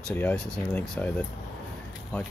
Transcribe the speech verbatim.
Citiosis and everything, so that I